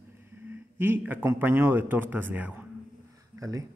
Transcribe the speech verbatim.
y acompañado de tortas de agua, ¿vale?